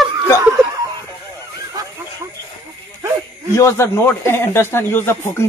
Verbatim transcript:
Use the note and understand. Use the fucking